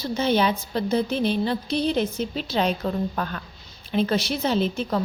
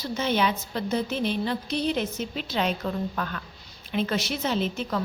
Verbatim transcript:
सुद्धा याच पद्धतीने नक्की ही रेसिपी ट्राय करून पहा आणि कशी झाली ती कमेंट